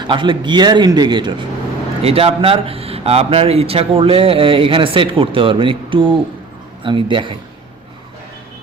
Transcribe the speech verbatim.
আসলে gear indicator, এটা আপনার আপনার ইচ্ছা করলে এখানে সেট করতে পারবেন। একটু আমি দেখাই,